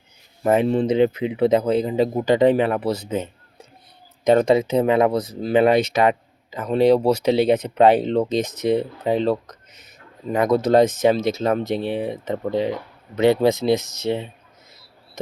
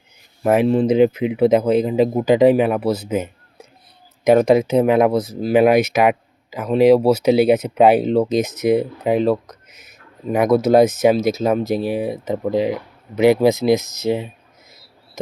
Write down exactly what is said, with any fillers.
Mine মন্দিরের ফিল্ডও দেখো, এখানটা গোটাটাই মেলা বসবে। তেরো তারিখ থেকে মেলা বস মেলা স্টার্ট। এখন এও বসতে লেগে আছে, প্রায় লোক এসছে, প্রায় লোক নাগরদোলা এসছে আমি দেখলাম জেঙে, তারপরে ব্রেক মেশিন এসছে।